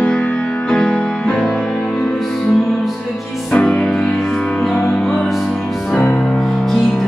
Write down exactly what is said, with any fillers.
(no speech)